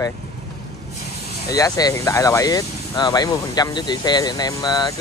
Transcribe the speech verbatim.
Giá xe hiện tại là bảy x, à, bảy mươi phần trăm giá trị xe thì anh em cứ